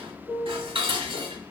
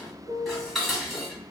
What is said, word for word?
(no speech)